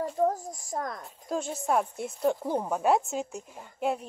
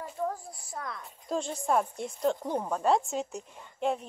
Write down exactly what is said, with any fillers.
Это тоже сад. Тоже сад. Здесь клумба, да, цветы? Да. Я вижу.